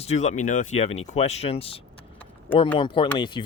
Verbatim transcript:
Do let me know if you have any questions, or more importantly, if you've